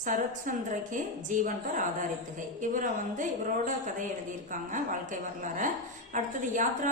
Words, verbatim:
Sarat Chandra K ஜீவன் per ஆதாரித் high. இவரை வந்து இவரோட கதை எழுதியிருக்காங்க, வாழ்க்கை வரலாறு. அடுத்தது யாத்ரா